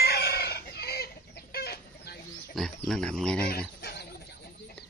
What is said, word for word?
Nè, nó nằm ngay đây nè.